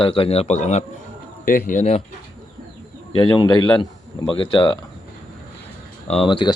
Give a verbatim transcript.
kanya pag-angat. Eh, yan yun. Yan yung dahilan bakit siya uh, matikas